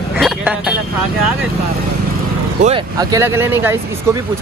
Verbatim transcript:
अकेला अकेला खा के आ गए। ओए अकेला अकेले नहीं गाइस, इसको भी पूछा